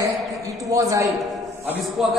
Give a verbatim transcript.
है कि it was I. अब इसको अगर